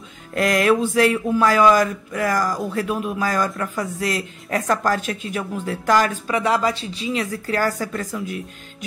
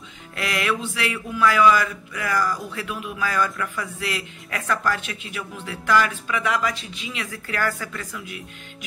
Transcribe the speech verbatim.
É, eu usei o maior, pra, o redondo maior para fazer essa parte aqui de alguns detalhes, para dar batidinhas e criar essa impressão de, de